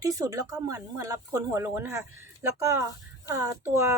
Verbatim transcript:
ที่สุดแล้วก็เหมือนเหมือนรับคนหัวโล้นนะคะแล้วก็ตัว